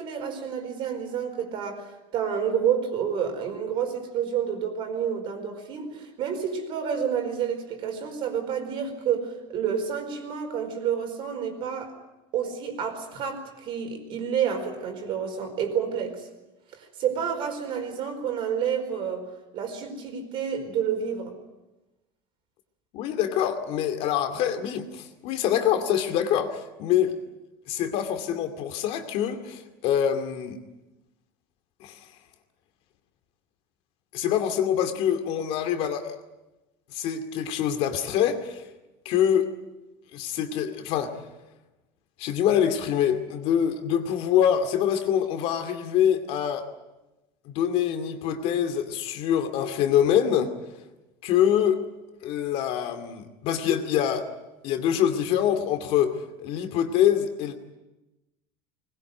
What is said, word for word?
Les rationaliser en disant que tu as, as un gros, une grosse explosion de dopamine ou d'endorphine, même si tu peux rationaliser l'explication, ça ne veut pas dire que le sentiment, quand tu le ressens, n'est pas aussi abstract qu'il l'est en fait quand tu le ressens, et complexe. Ce n'est pas en rationalisant qu'on enlève la subtilité de le vivre. Oui, d'accord, mais alors après, oui, oui, ça d'accord, ça je suis d'accord, mais c'est pas forcément pour ça que euh, c'est pas forcément parce que on arrive à la, c'est quelque chose d'abstrait que c'est que, enfin, j'ai du mal à l'exprimer, de, de pouvoir, c'est pas parce qu'on on va arriver à donner une hypothèse sur un phénomène que la, parce qu'il y a, il y a, il y a deux choses différentes entre l'hypothèse et